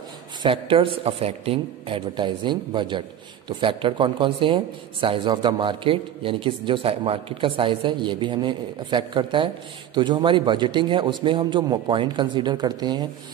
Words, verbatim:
Factors affecting advertising budget. तो factor कौन कौन से हैं? साइज ऑफ द मार्केट, यानी कि जो मार्केट का साइज है ये भी हमें अफेक्ट करता है। तो जो हमारी बजटिंग है उसमें हम जो पॉइंट कंसीडर करते हैं